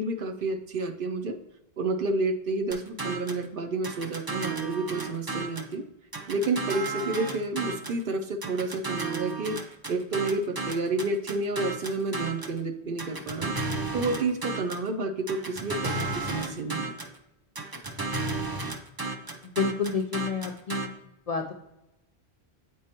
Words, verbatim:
भी काफ़ी अच्छी आती है मुझे और मतलब लेटते ही दस पंद्रह मिनट बाद ही मैं सो जाता हूँ, वहाँ पर भी कोई समस्या नहीं आती। लेकिन परीक्षा की देखिए उसकी तरफ से थोड़ा-सा तनाव है कि एक तो मेरी प तैयारी भी अच्छी नहीं है और ऐसे में मैं ध्यान केंद्रित भी नहीं कर पा रहा हूँ। तो वो चीज़ का तनाव है, बाकी तो किसी भी प्रकार की समस्या नहीं है। बिल्कुल देखिए मैं आपकी बात